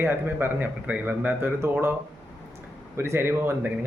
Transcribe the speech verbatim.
ആദ്യമേ പറഞ്ഞു. അപ്പോൾ ട്രെയിലറിൻ്റെ അകത്ത് ഒരു തോളോ ഒരു ചരിവോ എന്തെങ്കിലും